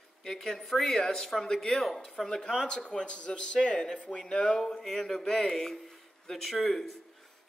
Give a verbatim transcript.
It can free us from the guilt, from the consequences of sin, if we know and obey the truth.